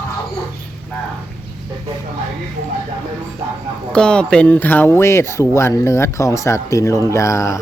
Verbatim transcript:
ก็เป็นท้าวเวสสุวรรณเนื้อทองสาตินลงยา